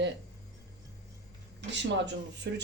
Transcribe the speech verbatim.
diş macununu süreceğim.